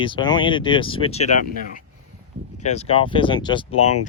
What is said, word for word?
So what I want you to do is switch it up now, because golf isn't just long